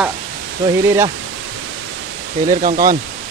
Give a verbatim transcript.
ke hilir ya, ke hilir kawan-kawan.